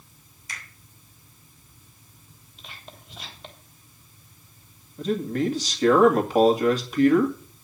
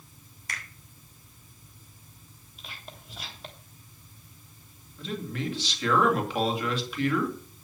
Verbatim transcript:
I didn't mean to scare him, apologized Peter.